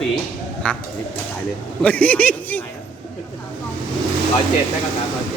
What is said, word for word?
สีฮะนี่ถ่ายเลยร้อยเจ็ดได้ก็สามร้อยเจ็ด